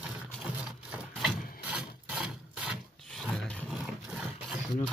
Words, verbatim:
Şöyle. Şunu